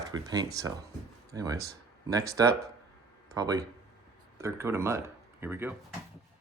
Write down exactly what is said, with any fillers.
we paint. So anyways, next up, probably third coat of mud. Here we go.